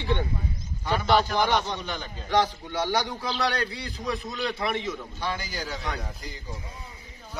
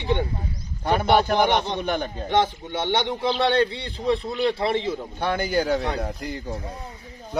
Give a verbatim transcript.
ਖਾਣ ਮਾਸ਼ਾਅੱਲਾ ਰਸਗੁੱਲਾ ਲੱਗਿਆ ਰਸਗੁੱਲਾ ਅੱਲਾ ਦੇ ਹੁਕਮ ਨਾਲ ਵੀਹ ਸੂਏ ਸੂਲੇ ਥਾਣੀ ਹੋ ਰਵੇ ਥਾਣੀ ਜੇ ਰਵੇਗਾ ਠੀਕ ਹੋ ਗਿਆ।